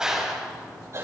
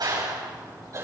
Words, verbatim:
(no speech)